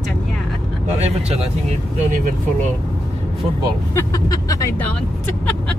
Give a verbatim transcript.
Yeah. Well, Everton, I think you don't even follow football. I don't.